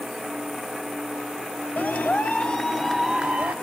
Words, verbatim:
(no speech)